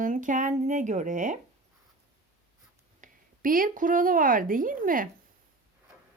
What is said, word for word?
kendine göre bir kuralı var değil mi?